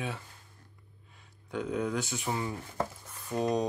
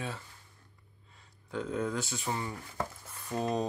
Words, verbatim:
Yeah, this is from full